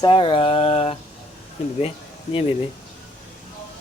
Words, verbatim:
Sarah. Yan, bebe. Yan, bebe.